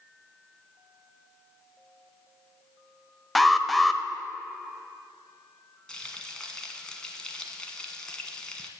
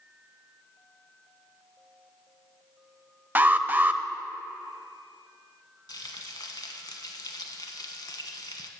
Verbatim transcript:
(no speech)